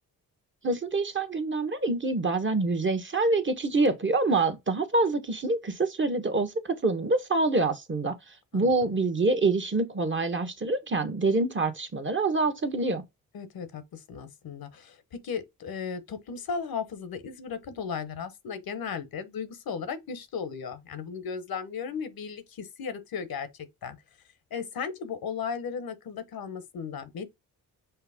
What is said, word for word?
Hızlı değişen gündemler ilgiyi bazen yüzeysel ve geçici yapıyor ama daha fazla kişinin kısa süreli de olsa katılımını da sağlıyor aslında. Bu Anladım. bilgiye erişimi kolaylaştırırken derin tartışmaları azaltabiliyor. Evet, evet, haklısın aslında. Peki, eee, toplumsal hafızada iz bırakan olaylar aslında genelde duygusal olarak güçlü oluyor. Yani bunu gözlemliyorum ve birlik hissi yaratıyor gerçekten. Eee, sence bu olayların akılda kalmasında